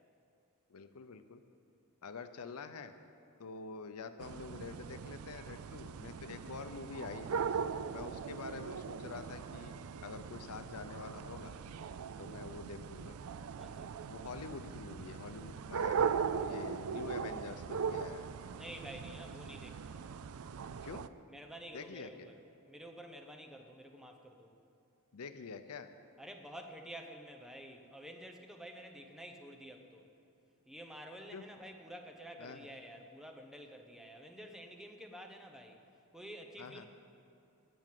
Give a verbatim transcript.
बिल्कुल, बिल्कुल। अगर चलना है तो या तो हम लोग रेड देख लेते हैं, रेड टू, नहीं तो एक और मूवी आई है, मैं उसके बारे में सोच रहा था कि अगर कोई साथ जाने वाला होगा तो मैं वो देखूँगा। वो हॉलीवुड की मूवी है, हॉलीवुड की, ये न्यू एवेंजर्स करके है। नहीं भाई नहीं, अब वो नहीं देखी। क्यों? मेहरबानी देख लिया क्या? मेरे ऊपर मेहरबानी कर दो, मेरे को माफ़ कर दो। देख लिया क्या? अरे बहुत घटिया फिल्म है भाई। अवेंजर्स की तो भाई मैंने देखना ही छोड़ दिया अब तो। ये मार्वल ने है ना भाई पूरा कचरा कर दिया है यार, पूरा बंडल कर दिया है। अवेंजर्स एंड गेम के बाद है ना भाई कोई अच्छी फिल्म